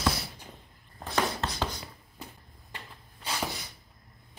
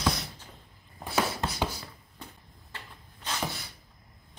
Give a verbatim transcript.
(no speech)